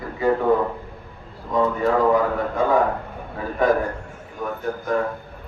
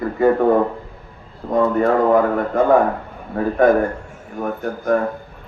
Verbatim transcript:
Cricket ಸುಮಾರು ಒಂದು ಎರಡು ವಾರಗಳ ಕಾಲ ನಡೀತಾ ಇದೆ. ಇದು ಅತ್ಯಂತ